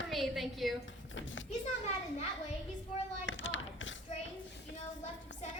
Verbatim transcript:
For me, thank you. He's not mad in that way. He's more like odd, strange, you know, left of center.